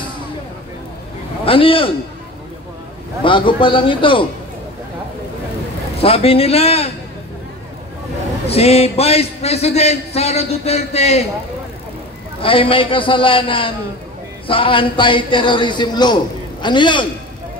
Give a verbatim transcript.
Ano yun? Bago pa lang ito. Sabi nila, si Vice President Sara Duterte ay may kasalanan sa anti-terrorism law. Ano yun?